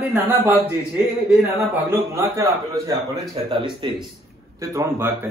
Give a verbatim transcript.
નાના ભાગ જે છે એ બે નાના ભાગનો ગુણાકાર આપેલો છે આપણને છેતાલીસ ત્રેવીસ. તો ત્રણ ભાગ